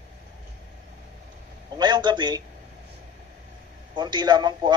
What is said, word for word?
O ngayong gabi, konti lamang po